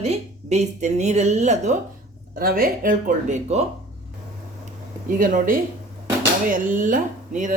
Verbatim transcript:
ಬೇಯಿಸ್ತೇನೆ. ನೀರೆಲ್ಲದು ರವೆ ಎಳ್ಕೊಳ್ಬೇಕು. ಈಗ ನೋಡಿ ರವೆ ಎಲ್ಲ ನೀರಲ್ಲಿ